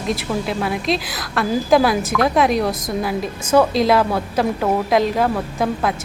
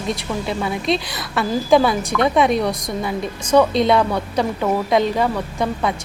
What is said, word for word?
తగ్గించుకుంటే మనకి అంత మంచిగా కర్రీ వస్తుందండి. సో ఇలా మొత్తం టోటల్గా మొత్తం పచ్చి